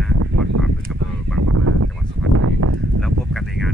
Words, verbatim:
ขอถามเหมือนกับเออบางประมาณจังหวัดสุพรรณบุรีแล้วพบกันในงาน